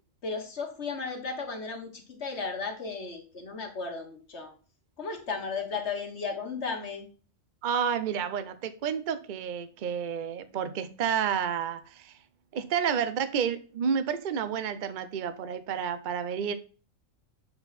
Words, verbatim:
Pero yo fui a Mar del Plata cuando era muy chiquita y la verdad que, que no me acuerdo mucho. ¿Cómo está Mar del Plata hoy en día? Contame. Ay, mira, bueno, te cuento que, que porque está, está la verdad que me parece una buena alternativa por ahí para, para venir